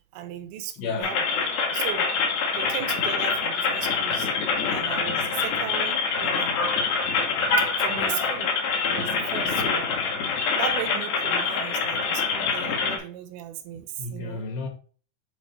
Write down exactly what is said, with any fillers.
and in this school Yeah. now. So they came together from different schools, and I was the second winner from my school. I was the first, so that made me pronounced like in school. There, everybody knows me as Miss, you Okay, know. you know.